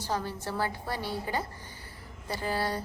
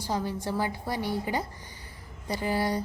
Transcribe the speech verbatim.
स्वामींचं मठ पण आहे इकडं. तर